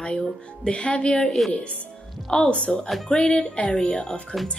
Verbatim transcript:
the heavier it is. Also, a graded area of contact